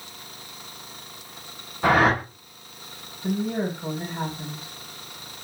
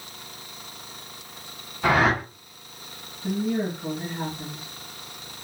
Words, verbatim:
The miracle had happened.